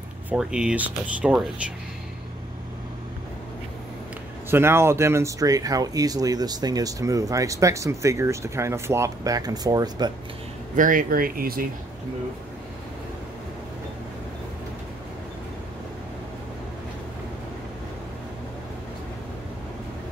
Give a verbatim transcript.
for ease of storage. So now I'll demonstrate how easily this thing is to move. I expect some figures to kind of flop back and forth, but very, very easy to move.